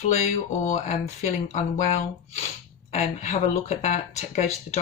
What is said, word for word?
flu or um, feeling unwell, um, have a look at that, go to the